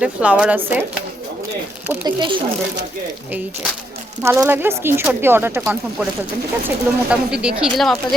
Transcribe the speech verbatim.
Flower আছে, প্রত্যেকটাই সুন্দর। এই যে ভালো লাগলে স্ক্রিনশট দিয়ে অর্ডারটা কনফার্ম করে ফেলবেন, ঠিক আছে? এগুলো মোটামুটি দেখিয়ে দিলাম আপনাদের।